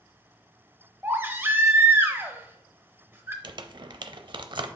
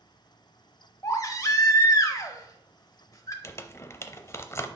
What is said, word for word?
(no speech)